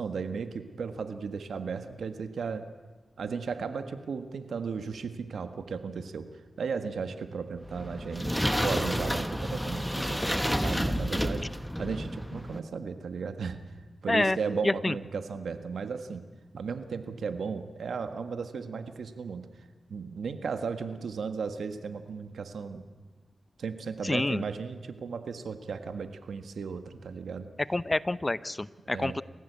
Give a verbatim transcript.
Daí meio que pelo fato de deixar aberto, quer dizer que a, a gente acaba, tipo, tentando justificar o porquê aconteceu. Daí a gente acha que o problema tá na gente. A gente, tipo, nunca vai saber, tá ligado? Por é, isso que é bom a assim, comunicação aberta. Mas assim, ao mesmo tempo que é bom, é uma das coisas mais difíceis do mundo. Nem casal de muitos anos, às vezes, tem uma comunicação cem por cento aberta. Sim. Imagine, tipo, uma pessoa que acaba de conhecer outra, tá ligado? É, com, é complexo. É, é complexo.